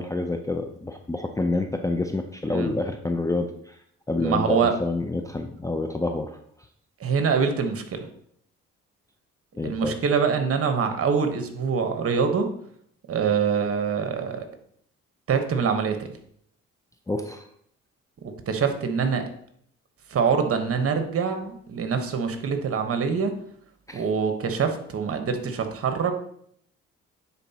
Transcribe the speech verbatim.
حاجة زي كده، بح- بحكم إن أنت كان جسمك في الأول امم والآخر كان رياضي قبل ما ما يبدأ هو مثلا يتخن أو يتدهور. هنا قابلت المشكلة. إيه طيب. المشكلة بقى إن أنا مع أول أسبوع رياضة آه... تعبت من العملية تاني، أوف. واكتشفت إن أنا في عرضة إن أنا أرجع لنفس مشكلة العملية، وكشفت وما قدرتش أتحرك.